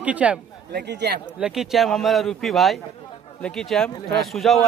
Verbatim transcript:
lucky champ lucky champ lucky champ हमारा रूपी भाई लकी चैम्प थोड़ा सुझा हुआ